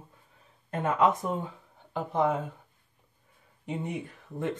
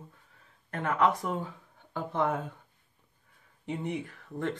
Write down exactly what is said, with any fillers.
And I also apply Younique lip